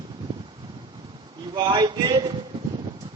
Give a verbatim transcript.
divided